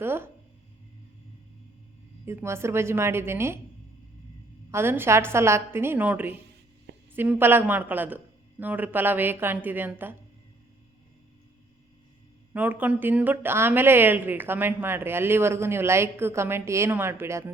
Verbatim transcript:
ಇತ್ತು. ಇದಕ್ಕೆ ಮೊಸರು ಬಜ್ಜಿ ಮಾಡಿದ್ದೀನಿ, ಅದನ್ನು ಶಾರ್ಟ್ಸಲ್ಲಿ ಹಾಕ್ತೀನಿ ನೋಡಿರಿ. ಸಿಂಪಲಾಗಿ ಮಾಡ್ಕೊಳ್ಳೋದು ನೋಡಿರಿ. ಪಲಾವ್ ಹೇಗೆ ಕಾಣ್ತಿದೆ ಅಂತ ನೋಡ್ಕೊಂಡು ತಿಂದ್ಬಿಟ್ಟು ಆಮೇಲೆ ಹೇಳ್ರಿ, ಕಮೆಂಟ್ ಮಾಡಿರಿ. ಅಲ್ಲಿವರೆಗೂ ನೀವು ಲೈಕ್ ಕಮೆಂಟ್ ಏನು ಮಾಡಿಬಿಡಿ. ಅದನ್ನ